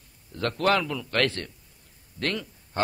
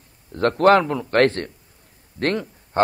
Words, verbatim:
Zakwan bin Qais. Then